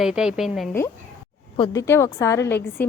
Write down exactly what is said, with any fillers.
అయితే అయిపోయిందండి. పొద్దుటే ఒకసారి లెగిసి